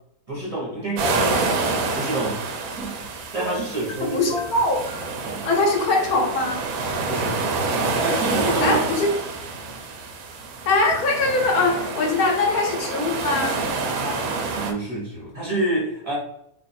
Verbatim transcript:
不是动物，应该不是动物，但它是水生。不是猫，啊，它是昆虫吗？哎，不是。哎，昆虫就是啊，我知道，那它是植物吗？不是植物，它是呃。